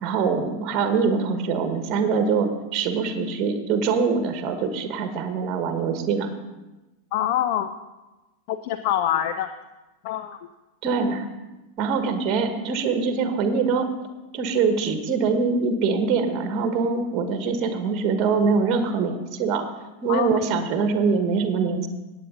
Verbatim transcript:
然后还有另一个同学，我们三个就时不时去，就中午的时候就去他家在那玩游戏呢。哦，还挺好玩的。嗯，对，然后感觉就是这些回忆都就是只记得一一点点了，然后跟我的这些同学都没有任何联系了，因为我小学的时候也没什么联系。